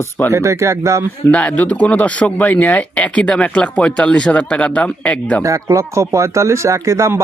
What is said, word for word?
এটা কি একদম না, যদি কোনো দর্শক ভাই নেয় একই দাম এক লাখ পঁয়তাল্লিশ হাজার টাকার দাম, একদম এক লক্ষ পঁয়তাল্লিশ একই দাম।